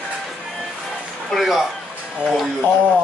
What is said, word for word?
これがこういう。